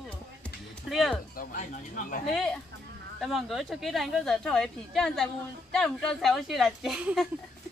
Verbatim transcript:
liệu liệuแต่มองก็ช่วยกินอะไรก็จะช่วยผีจ้างแต่มูจ้างมูจ้างแซวชื่ออะไรจี